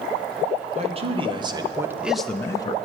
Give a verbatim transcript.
"Why, Judy," I said, "what is the matter?"